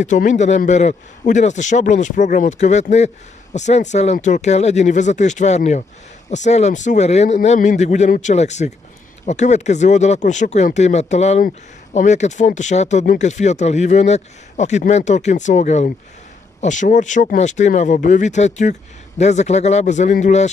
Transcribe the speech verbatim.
Minden ember ugyanazt a sablonos programot követné, a Szent Szellemtől kell egyéni vezetést várnia. A szellem szuverén, nem mindig ugyanúgy cselekszik. A következő oldalakon sok olyan témát találunk, amelyeket fontos átadnunk egy fiatal hívőnek, akit mentorként szolgálunk. A sort sok más témával bővíthetjük, de ezek legalább az elindulás